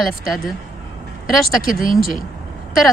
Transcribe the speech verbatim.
ale wtedy. Reszta kiedy indziej.